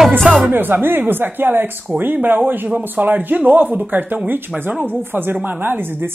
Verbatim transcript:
Salve, salve meus amigos, aqui é Alex Coimbra. Hoje vamos falar de novo do cartão I T, mas eu não vou fazer uma análise desse